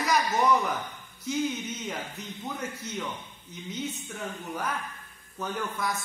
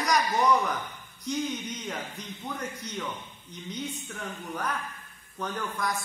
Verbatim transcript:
a gola que iria vir por aqui, ó, e me estrangular, quando eu faço